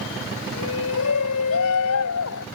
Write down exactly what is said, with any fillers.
(no speech)